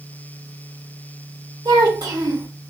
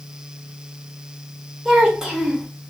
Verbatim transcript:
Your turn.